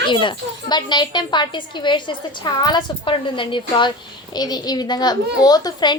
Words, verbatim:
ఈ విధంగా. But night time పార్టీస్కి వేర్ చేస్తే చాలా సూపర్ ఉంటుందండి ఈ ఫ్రాక్. ఇది ఈ విధంగా బోత్ ఫ్రంట్